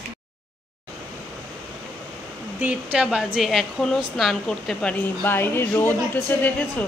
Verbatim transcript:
দেড়টা বাজে এখনো স্নান করতে পারিনি, বাইরে রোদ উঠেছে দেখেছো।